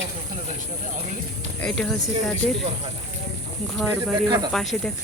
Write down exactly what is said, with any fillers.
এটা হচ্ছে তাদের ঘর বাড়ি, পাশে দেখা